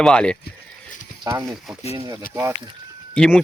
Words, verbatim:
Валі. Сам спокійний, адекватний. Йому